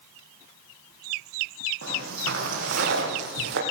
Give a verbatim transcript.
(no speech)